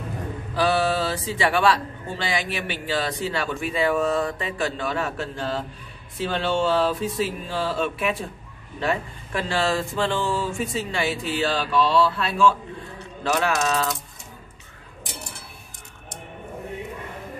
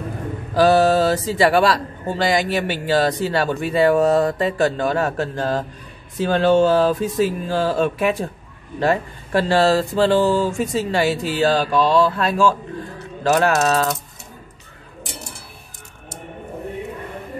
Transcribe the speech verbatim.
Uh, xin chào các bạn. Hôm nay anh em mình uh, xin làm một video uh, test cần, đó là cần uh, Shimano uh, Fishing uh, Herb Catcher. Đấy, cần uh, Shimano Fishing này thì uh, có hai ngọn, đó là